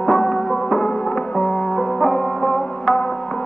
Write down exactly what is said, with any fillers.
(no speech)